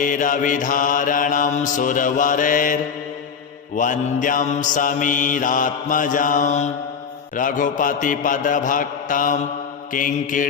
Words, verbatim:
रविधारणं सुरवरेर्वन्द्यं समीरात्मजं रघुपतिपदभक्तं किङ्किणीपरायणं